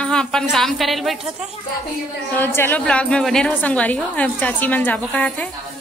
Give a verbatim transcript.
हाँ अपन काम करे बैठे थे तो चलो ब्लॉग में बने रहो संगवारी हो। चाची मन जाबो कहा थे।